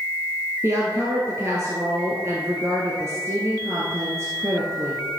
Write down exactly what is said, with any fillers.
He uncovered the casserole and regarded the steaming contents critically.